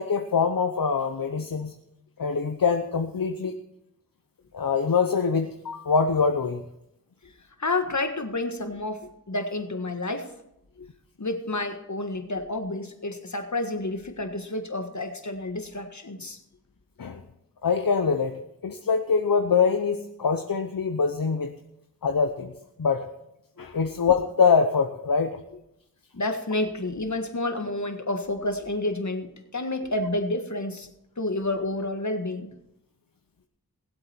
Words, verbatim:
a form of uh, medicines, and you can completely uh, immerse it with what you are doing. I have tried to bring some of that into my life. With my own little hobbies, it's surprisingly difficult to switch off the external distractions. I can relate. It's like uh, your brain is constantly buzzing with other things, but it's worth the effort, right? Definitely, even small amount of focused engagement can make a big difference to your overall well-being.